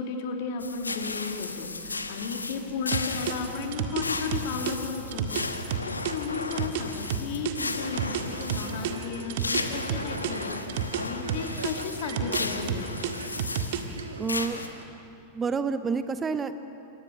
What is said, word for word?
छोटी छोटी आपण केलेली होतो आणि ते पूर्ण करायला आपण छोटी छोटी पावलं करत होतो. तुम्ही मला सांगा की लहान कसे नाही केलं आणि ते कसे साध्य केलं? बरोबर. म्हणजे कसं आहे ना,